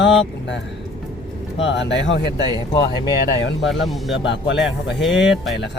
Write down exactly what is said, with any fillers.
นะเพราะอันใดเฮาเฮ็ดได้ให้พ่อให้แม่ได้มันบ่ลำเหลือบากกว่าแรงเฮาก็เฮ็ดไปล่ะครับ